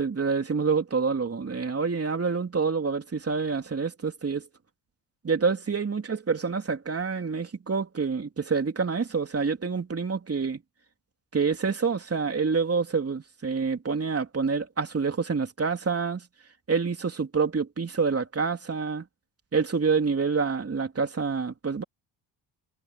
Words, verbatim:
Le decimos luego todólogo, de, oye, háblale a un todólogo a ver si sabe hacer esto, esto y esto. Y entonces sí hay muchas personas acá en México que, que se dedican a eso. O sea, yo tengo un primo que, que es eso. O sea, él luego se, se pone a poner azulejos en las casas. Él hizo su propio piso de la casa. Él subió de nivel la, la casa, pues